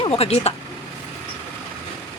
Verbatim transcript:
ఒక గీత.